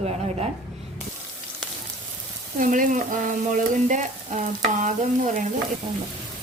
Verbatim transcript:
വേണം ഇടാൻ. നമ്മൾ മുളകിൻ്റെ പാകം എന്ന് പറയുന്നത്